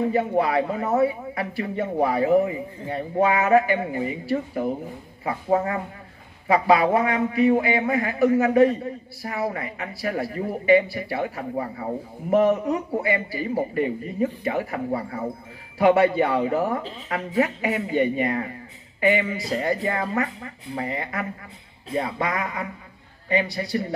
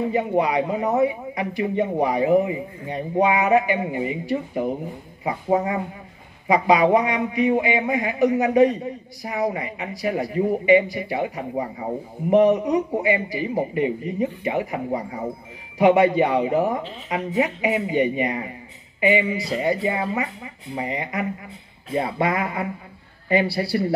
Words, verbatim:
Trương Văn Hoài mới nói: anh Trương Văn Hoài ơi, ngày hôm qua đó em nguyện trước tượng Phật Quan Âm, Phật Bà Quan Âm kêu em ấy hãy ưng anh đi, sau này anh sẽ là vua, em sẽ trở thành hoàng hậu. Mơ ước của em chỉ một điều duy nhất, trở thành hoàng hậu. Thôi bây giờ đó anh dắt em về nhà, em sẽ ra mắt mẹ anh và ba anh, em sẽ xin